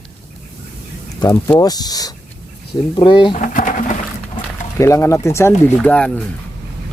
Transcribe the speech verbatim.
Tapos siyempre kailangan natin siyang diligan.